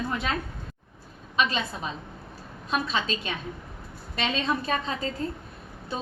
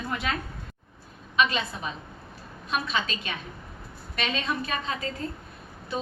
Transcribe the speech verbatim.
हो जाए। अगला सवाल, हम खाते क्या हैं? पहले हम क्या खाते थे?